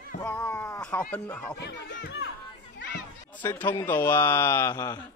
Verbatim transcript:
哇，好狠，好狠！識通道啊！